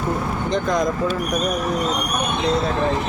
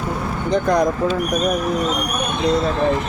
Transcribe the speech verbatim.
ఇంకా కారపొడి ఉంటుంది, అది లేదు అక్కడ.